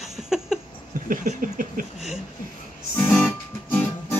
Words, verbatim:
(no speech)